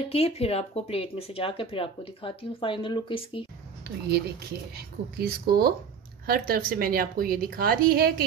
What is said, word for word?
के फिर आपको प्लेट में सजा कर फिर आपको दिखाती हूँ फाइनल लुक इसकी। तो ये देखिए कुकीज़ को हर तरफ से मैंने आपको ये दिखा दी है कि